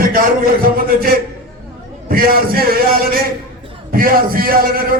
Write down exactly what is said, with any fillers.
కార్మికులకు సంబంధించి పిఆర్సీ వేయాలని పిఆర్సీ వేయాలని